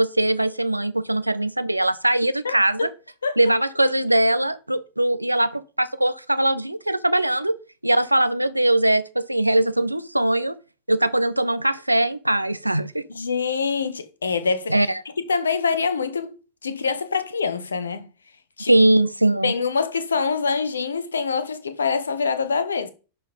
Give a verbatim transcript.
Você vai ser mãe porque eu não quero nem saber. Ela saía de casa, levava as coisas dela, pro, pro, ia lá pro Passo Gordo, ficava lá o dia inteiro trabalhando. E ela falava, meu Deus, é tipo assim, realização de um sonho. Eu tá podendo tomar um café em paz, sabe? Gente, é, deve ser. É, é que também varia muito de criança pra criança, né? Sim, sim. Tem umas que são uns anjinhos, tem outras que parecem virada da vez.